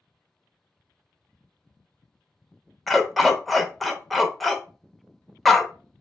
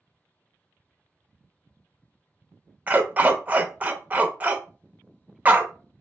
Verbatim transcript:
(no speech)